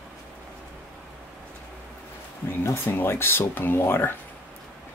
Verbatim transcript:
I mean, nothing like soap and water.